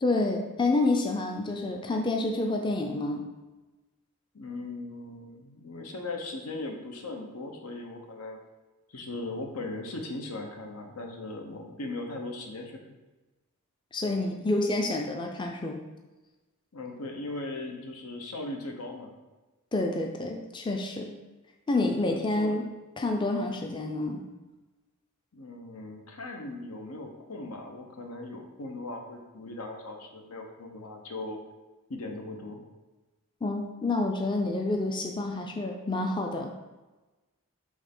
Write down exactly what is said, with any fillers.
对，哎，那你喜欢就是看电视剧或电影吗？嗯，因为现在时间也不是很多，所以我可能就是我本人是挺喜欢看的，但是我并没有太多时间去看。所以你优先选择了看书。嗯，对，因为就是效率最高嘛。对对对，确实。那你每对，除了天看多长时间呢？嗯，看有没有空吧，我可能有空的话会读一两个小时，没有空的话就一点都不读。哦，那我觉得你的阅读习惯还是蛮好的。